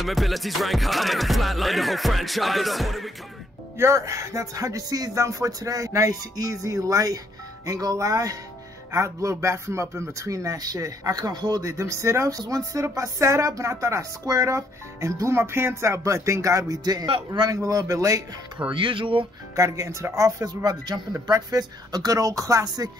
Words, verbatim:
Abilities rank high. I'm a flatline the whole franchise. Yo, that's one hundred C's done for today. Nice, easy, light. Ain't gonna lie, I had a little bathroom up in between that shit. I couldn't hold it. Them sit-ups, one sit-up I sat up and I thought I squared up and blew my pants out, but thank God we didn't. But we're running a little bit late, per usual. Gotta get into the office. We're about to jump into breakfast. A good old classic